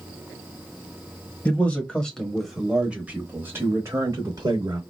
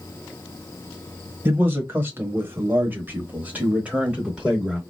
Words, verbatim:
It was a custom with the larger pupils to return to the playground